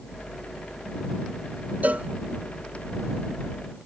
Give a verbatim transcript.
(no speech)